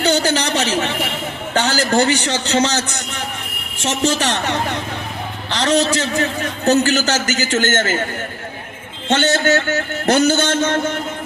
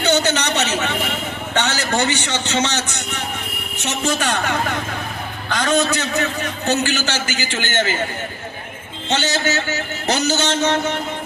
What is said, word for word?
হতে না পারি তাহলে ভবিষ্যৎ সমাজ সভ্যতা আরো হচ্ছে পঙ্কিলতার দিকে চলে যাবে। ফলে বন্ধুগণ